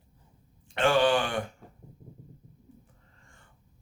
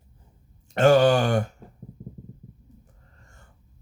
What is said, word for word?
uh,